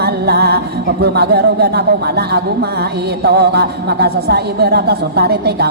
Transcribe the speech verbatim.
Allah pepemagaro gana ko mala aguma ito makasasai berata sotare teka